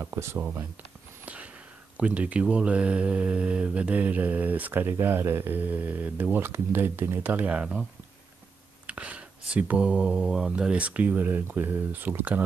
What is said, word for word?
a questo momento. Quindi chi vuole vedere, scaricare eh, The Walking Dead in italiano si può andare a iscrivere sul canale